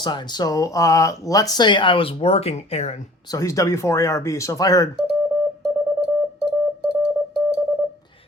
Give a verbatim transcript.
sign. So uh, let's say I was working Aaron. So he's W four A R B. So if I heard,